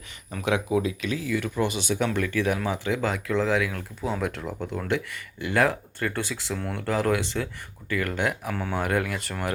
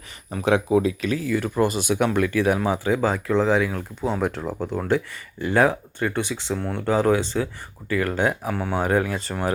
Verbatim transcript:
നമുക്ക് റെക്കോർഡിക്കലി ഈ ഒരു പ്രോസസ്സ് കംപ്ലീറ്റ് ചെയ്താൽ മാത്രമേ ബാക്കിയുള്ള കാര്യങ്ങൾക്ക് പോകാൻ പറ്റുള്ളൂ. അപ്പോൾ അതുകൊണ്ട് എല്ലാ ത്രീ ടു സിക്സ് മൂന്ന് ടു ആറ് വയസ്സ് കുട്ടികളുടെ അമ്മമാർ അല്ലെങ്കിൽ അച്ഛന്മാർ